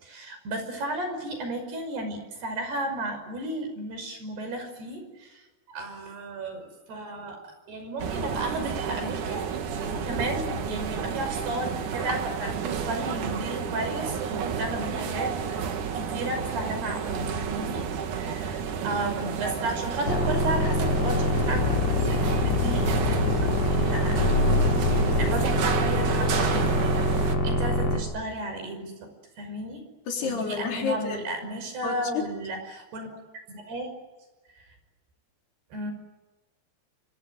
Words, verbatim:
بس فعلًا في أماكن يعني سعرها معقول مش مُبالغ فيه. آآ ف يعني ممكن أبقى آخدِك لأماكن وكمان يعني بيبقى فيها فصال وكده، فتعرفي توصلي لdeal كويس وإن أنتِ تاخدي حاجات كتيرة بسعر معقول، فاهماني؟ آمم بس عشان خاطر كل ده على حسب الbudget بتاعكم، بس أكيد دي ال الbudget بتاعكم هي اللي هتحدد أنتِ عايزة تشتغلي على إيه بالضبط، فاهماني؟ بُصّي، هو من تجيبي أنهي ناحية نوع من الأقمشة الbudget وال والمستلزمات. إمم.